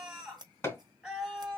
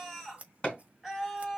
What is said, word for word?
(no speech)